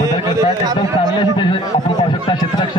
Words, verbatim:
करतात एकदम चांगल्या आपण पाहू शकता क्षेत्ररक्षण